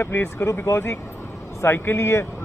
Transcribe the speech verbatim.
Place करो, because ये cycle ही है।